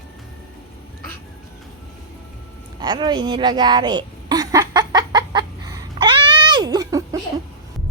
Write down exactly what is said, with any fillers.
Aroy, nilagari. Aray!